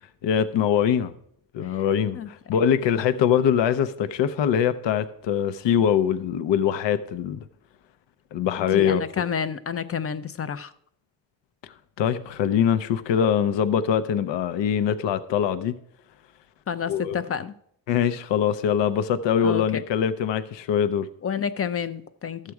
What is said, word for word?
يا تنورينا، تنورينا. بقول لك الحته برضو اللي عايز استكشفها اللي هي بتاعت سيوه وال- والواحات ال- دي البحريه انا وكده. كمان انا كمان بصراحة. طيب خلينا نشوف كده، نظبط وقت نبقى ايه نطلع الطلعه دي. خلاص و... اتفقنا. ماشي خلاص، يلا اتبسطت قوي والله اني اوكي. اتكلمت معاكي شويه دول. وانا كمان ثانك